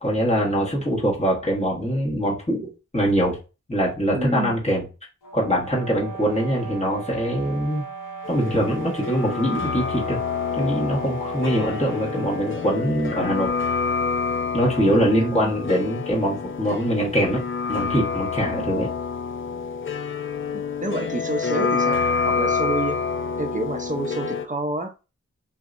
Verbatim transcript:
có nghĩa là nó sẽ phụ thuộc vào cái món món phụ là nhiều, là là thức ăn Ừm. ăn kèm. Còn bản thân cái bánh cuốn đấy nha thì nó sẽ nó bình thường lắm, nó chỉ có mộc nhĩ với tí thịt thôi. Tôi nghĩ nó không không có nhiều ấn tượng với cái món bánh cuốn ở Hà Nội. Nó chủ yếu là liên quan đến cái món món mình ăn kèm đó, món thịt, món chả cái thứ ấy. Nếu vậy thì xôi xéo thì sao? Hoặc là xôi theo kiểu mà xôi xôi thịt kho á.